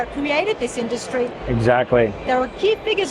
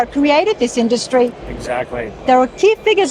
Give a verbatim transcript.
created this industry. Exactly. There are key figures